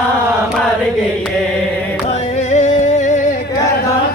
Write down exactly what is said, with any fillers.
मर गए